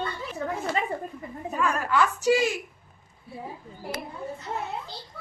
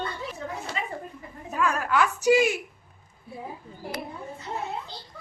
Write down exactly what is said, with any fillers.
আসছি।